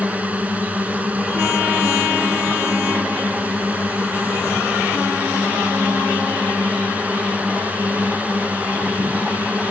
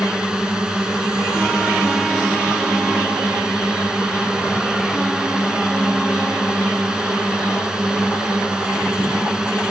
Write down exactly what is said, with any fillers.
(no speech)